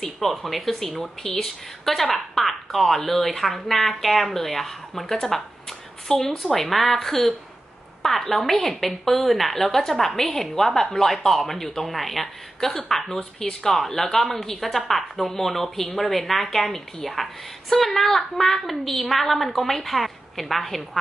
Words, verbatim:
สีโปรดของเนทคือสีนูดพีชก็จะแบบปัดก่อนเลยทั้งหน้าแก้มเลยอะค่ะมันก็จะแบบฟุ้งสวยมากคือปัดแล้วไม่เห็นเป็นปื้นอะแล้วก็จะแบบไม่เห็นว่าแบบรอยต่อมันอยู่ตรงไหนอะก็คือปัดนูดพีชก่อนแล้วก็บางทีก็จะปัดโมโนพิงค์บริเวณหน้าแก้มอีกทีอะค่ะซึ่งมันน่ารักมากมันดีมากแล้วมันก็ไม่แพงเห็นปะเห็นความ